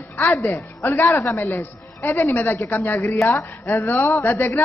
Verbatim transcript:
Άντε, ολγάρα θα με λες. Ε, δεν είμαι εδώ και καμιά γριά. Εδώ τα τεκνά